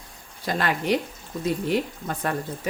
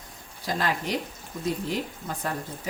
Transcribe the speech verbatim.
ಚೆನ್ನಾಗಿ ಕುದೀಲಿ ಮಸಾಲೆ ಜೊತೆ.